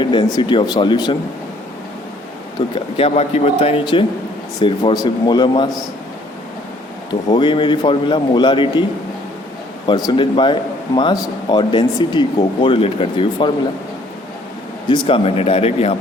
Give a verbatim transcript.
Density of solution. तो क्या बाकी बचता है नीचे, सिर्फ और सिर्फ मोलर मास। तो हो गई मेरी formula, molarity percentage by mass और डेंसिटी को कोरिलेट करते हुए फॉर्मूला, जिसका मैंने डायरेक्ट यहाँ